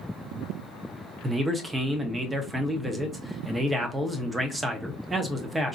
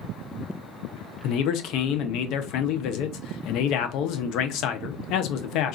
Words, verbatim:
The neighbors came and made their friendly visits and ate apples and drank cider, as was the fashion.